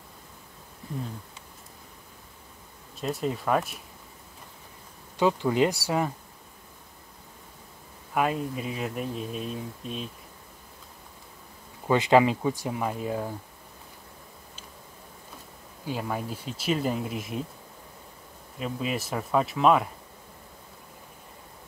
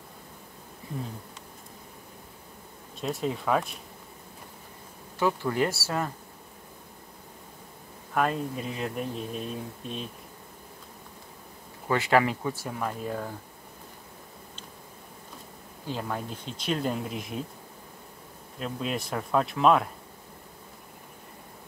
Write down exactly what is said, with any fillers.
Ce să-i faci? Totul e să ai grijă de ei un pic. Cu ăștia micuți e mai, e mai dificil de îngrijit. Trebuie să-l faci mare.